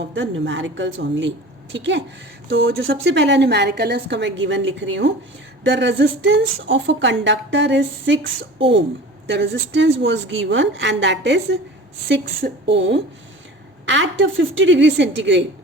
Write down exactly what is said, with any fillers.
Of the numericals only, ठीक है। तो जो सबसे पहला न्यूमेरिकल है उसका मैं गिवन लिख रही हूँ। The resistance of a conductor is six ohm, the resistance was given and that is six ohm at fifty degree centigrade.